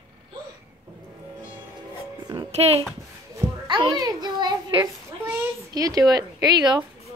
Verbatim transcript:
Okay. I want to do it. Here, please. You do it. Here you go.